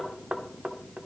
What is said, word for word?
(no speech)